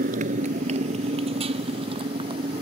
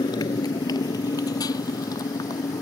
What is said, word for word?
(no speech)